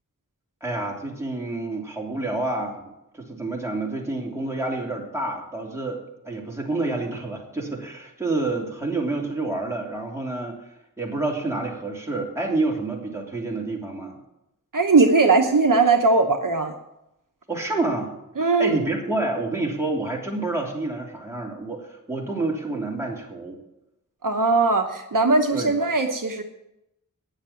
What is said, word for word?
哎呀，最近好无聊啊，就是怎么讲呢？最近工作压力有点儿大，导致，哎，也不是工作压力大吧，就是就是很久没有出去玩儿了，然后呢，也不知道去哪里合适。哎，你有什么比较推荐的地方吗？哎，你可以来新西兰来找我玩儿啊。哦，是吗？哎，你嗯，别说，哎，我跟你说，我还真不知道新西兰是啥样儿的，我我都没有去过南半球。啊，南半球现对，在其实